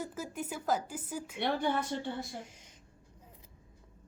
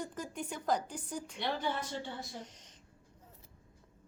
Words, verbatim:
করতেছে ফাতেছে।